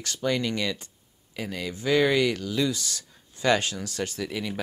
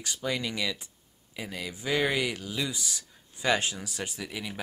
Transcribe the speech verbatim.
explaining it in a very loose fashion such that anybody